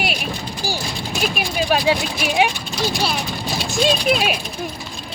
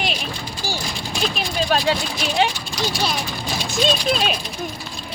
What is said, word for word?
কি কিনবে বাজারে গিয়ে? চিকেন।